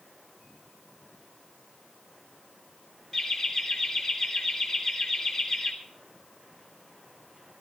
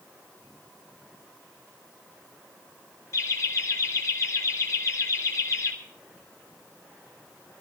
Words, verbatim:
(no speech)